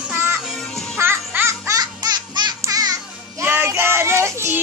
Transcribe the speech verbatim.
You're gonna eat.